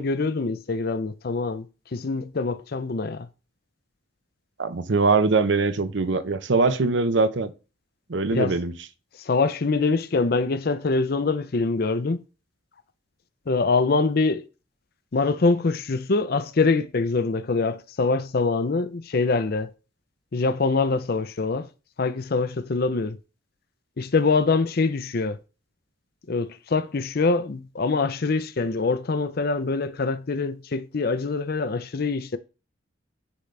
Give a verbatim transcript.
görüyordum Instagram'da. Tamam. Kesinlikle bakacağım buna ya. Ya bu film harbiden beni en çok duygular. Ya savaş filmleri zaten öyle Ya de s- benim için. savaş filmi demişken ben geçen televizyonda bir film gördüm. Ee, Alman bir maraton koşucusu askere gitmek zorunda kalıyor artık savaş zamanı şeylerle. Japonlarla savaşıyorlar. Hangi savaş hatırlamıyorum. İşte bu adam şey düşüyor. e, Tutsak düşüyor ama aşırı işkence. Ortamı falan böyle karakterin çektiği acıları falan aşırı iyi işte.